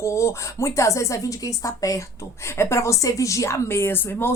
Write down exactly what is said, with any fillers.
atacou, muitas vezes vai vir de quem está perto. É para você vigiar mesmo, irmãos.